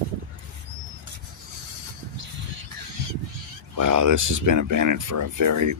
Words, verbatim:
Wow, this has been abandoned for a very